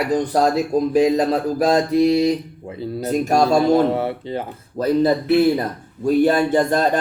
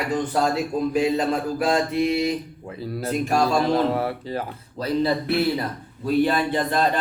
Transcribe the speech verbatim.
وعد صادق بيلما دغاتي سنكافمون وإن الدين ويان جزاء